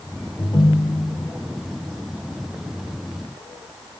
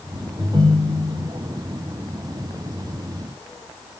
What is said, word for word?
(no speech)